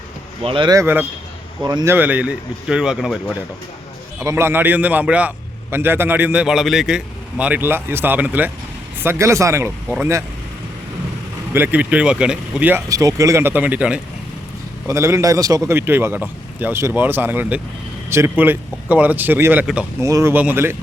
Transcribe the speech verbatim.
വളരെ വില കുറഞ്ഞ വിലയിൽ വിറ്റൊഴിവാക്കുന്ന പരിപാടി കേട്ടോ. അപ്പോൾ നമ്മൾ അങ്ങാടിയിൽ നിന്ന് മാമ്പുഴ പഞ്ചായത്ത് അങ്ങാടിയിൽ നിന്ന് വളവിലേക്ക് മാറിയിട്ടുള്ള ഈ സ്ഥാപനത്തിലെ സകല സാധനങ്ങളും കുറഞ്ഞ വിലയ്ക്ക് വിറ്റൊഴിവാക്കുകയാണ്. പുതിയ സ്റ്റോക്കുകൾ കണ്ടെത്താൻ വേണ്ടിയിട്ടാണ്. അപ്പോൾ നിലവിലുണ്ടായിരുന്ന സ്റ്റോക്കൊക്കെ വിറ്റൊഴിവാക്കാം കേട്ടോ. അത്യാവശ്യം ഒരുപാട് സാധനങ്ങളുണ്ട്. ചെരുപ്പുകൾ ഒക്കെ വളരെ ചെറിയ വിലക്ക് കേട്ടോ. നൂറ് രൂപ മുതൽ